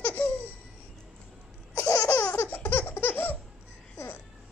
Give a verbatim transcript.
(no speech)